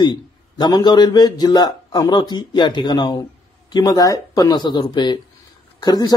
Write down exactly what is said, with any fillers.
Dhamangaon railway जिल्हा अमरावती या ठिकाणाहून किंमत आहे पन्नास हजार रुपये खरेदीसाठी